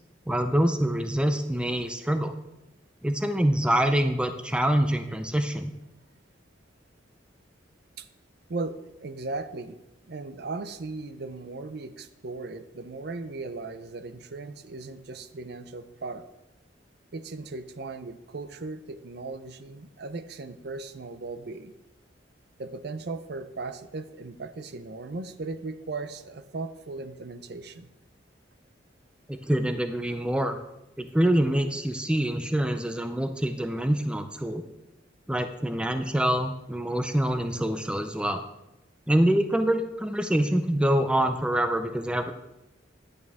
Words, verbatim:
while those who resist may struggle. It's an exciting but challenging transition. Well, exactly. And honestly, the more we explore it, the more I realize that insurance isn't just financial product. It's intertwined with culture, technology, ethics, and personal well-being. The potential for positive impact is enormous, but it requires a thoughtful implementation. I couldn't agree more. It really makes you see insurance as a multi-dimensional tool, right? Financial, emotional, and social as well. And the conver- conversation could go on forever because every,